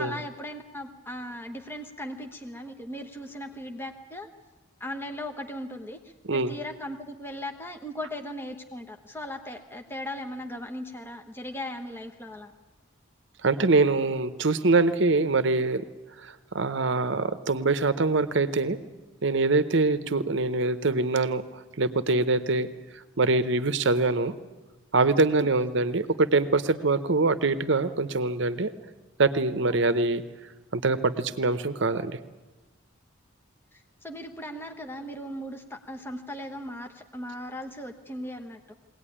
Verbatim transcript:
అలా ఎప్పుడైనా డిఫరెన్స్ కనిపించిందా మీకు? మీరు చూసిన ఫీడ్‌బ్యాక్ ఆన్‌లైన్‌లో ఒకటి ఉంటుంది. మీరు హ్మ్. తీరా కంపెనీకి వెళ్ళాక ఇంకోటేదో నేర్చుకుంటారు. సో, అలా తే తేడాలేమన్నా గమనించారా? జరిగాయా మీ లైఫ్‌లో అలా? అంటే నేను చూసిన దానికి మరి ఆహ్, తొంభై శాతం వరకైతే నేనేదైతే చు నేనేదైతే విన్నానో, లేపోతే ఏదైతే మరి రివ్యూస్ చదివానో, ఆ విధంగానే ఉందండి. ఒక పది శాతం వరకు అటు ఇటుగా కొంచెం ఉందండి. దట్ ఈజ్ మరి అది అంతగా పట్టించుకునే అంశం కాదండి. సో, మీరిప్పుడు అన్నారు కదా! మీరు మూడు స్థ సంస్థలేదో మార్చ మారాల్సి వచ్చింది అన్నట్టు.